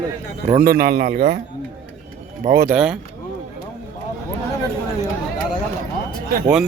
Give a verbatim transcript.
రెండు నాలుగు నాలుగా బాగోదా ఫోన్